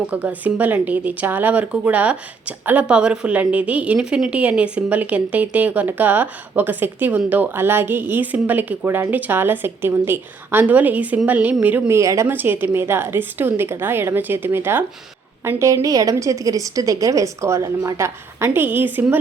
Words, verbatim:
ఒక సింబల్ అండి. ఇది చాలా వరకు కూడా చాలా పవర్ఫుల్ అండి. ఇది ఇన్ఫినిటీ అనే సింబల్కి ఎంతైతే కనుక ఒక శక్తి ఉందో అలాగే ఈ సింబల్కి కూడా అండి చాలా శక్తి ఉంది. అందువల్ల ఈ సింబల్ని మీరు మీ ఎడమ చేతి మీద, రిస్ట్ ఉంది కదా ఎడమ చేతి మీద, అంటే అండి ఎడమ చేతికి రిస్ట్ దగ్గర వేసుకోవాలన్నమాట. అంటే ఈ సింబల్